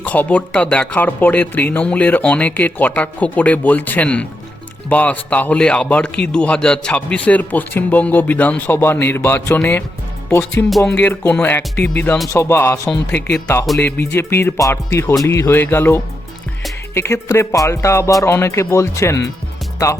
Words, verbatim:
খবরটা দেখার পরে তৃণমূলের অনেকে কটাক্ষ করে বলছেন, বাস তাহলে আবার কি দু হাজার ছাব্বিশের পশ্চিমবঙ্গ বিধানসভা নির্বাচনে পশ্চিমবঙ্গের কোনো একটি বিধানসভা আসন থেকে তাহলে বিজেপির প্রার্থী হলেই হয়ে গেল। এক্ষেত্রে পাল্টা আবার অনেকে বলছেন, তাহলে